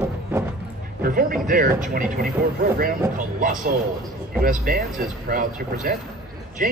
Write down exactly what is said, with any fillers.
Performing their twenty twenty-four program, Colossal, U S Bands is proud to present